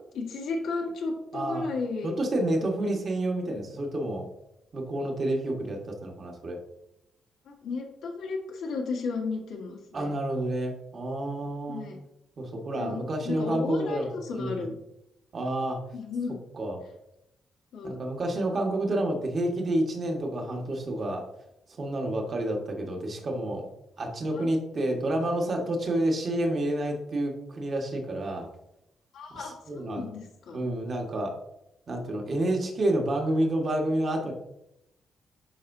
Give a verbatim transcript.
いちじかんちょっとぐらああ、ひょっい。としてネトフリ専用みたいなやつ、それとも、向こうのテレビ局でやったやつなのかな、それ。ネットフリックスで私は見てますあ、なね。るほどね。ああ、はい。そうそう、ほら、でも、昔のなんかお韓国ドラマ、笑い要素がある。うん。ああ、そっか。なんかそう。昔の韓国ドラマって平気でいちねんとか半年とか、そんなのばっかりだったけど、で、しかも、あっちの国ってドラマのさ、途中で シーエム 入れないっていう国らしいから、あ、そうなん、そうなんですか。うん、なんか、なんていうの、エヌエイチケー の番組の番組の後